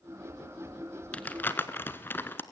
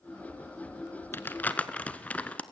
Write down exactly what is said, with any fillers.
(no speech)